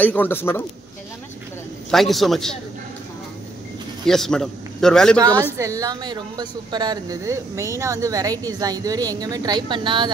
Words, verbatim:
High countess, madam. Thank you so much. Yes, madam. Your valuable comments. Ellame romba super ah irundhudu. Main ah vandu varieties dhaan. Iduvare engame try panna